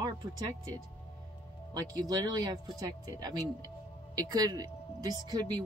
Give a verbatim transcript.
are protected. Like, you literally have protected. I mean, it could, this could be